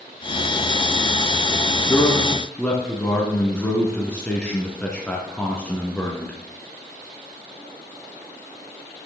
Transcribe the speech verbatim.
Durrett left the garden and drove to the station to fetch back Conniston and Bernard.